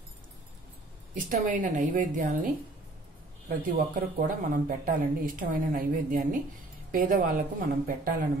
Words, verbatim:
ఇష్టమైన నైవేద్యాలని ప్రతి ఒక్కరికి కూడా మనం పెట్టాలండి. ఇష్టమైన నైవేద్యాన్ని పేదవాళ్లకు మనం పెట్టాలన్నమాట.